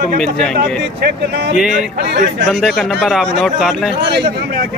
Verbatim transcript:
मिल जाएंगे। ये इस बंदे का नंबर आप नोट कर लें।